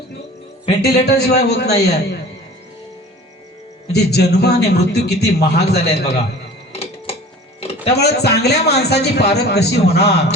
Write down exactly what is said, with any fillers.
Ventilator शिवाय होत नाही आहे. म्हणजे जन्म आणि मृत्यू किती महाग झाले आहेत बघा. त्यामुळे चांगल्या माणसाची पारख कशी होणार.